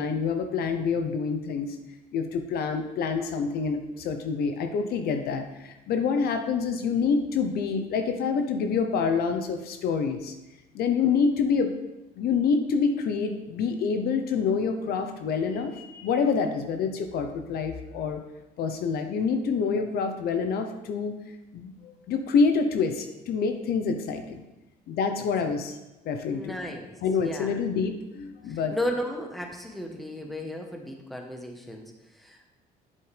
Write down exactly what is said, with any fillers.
and you have a planned way of doing things. You have to plan plan something in a certain way. I totally get that. But what happens is you need to be like, if I were to give you a parlance of stories, then you need to be a you need to be create be able to know your craft well enough, whatever that is, whether it's your corporate life or personal life. You need to know your craft well enough to to create a twist, to make things exciting. That's what I was referring to. I Nice. know it's a Yeah. little deep, No, but no, absolutely. We're here for deep conversations.